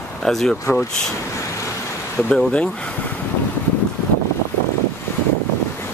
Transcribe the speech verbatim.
as you approach the building.